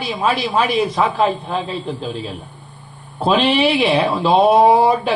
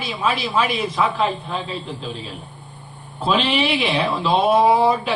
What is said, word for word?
ಮಾಡಿ ಮಾಡಿ ಸಾಕಾಯ್ತು ಸಾಕಾಯ್ತಂತೆ ಅವರಿಗೆಲ್ಲ. ಕೊನೆಗೆ ಒಂದು ದೊಡ್ಡ